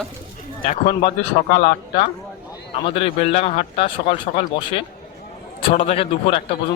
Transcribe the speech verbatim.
এখন বাজে সকাল আটটা। আমাদের এই বেলডাঙ্গা হাটটা সকাল সকাল বসে ছটা থেকে দুপুর একটা পর্যন্ত।